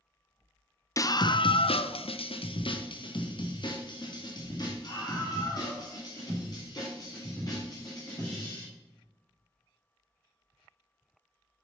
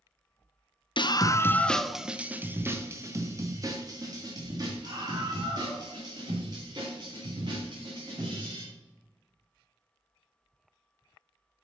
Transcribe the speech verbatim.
(no speech)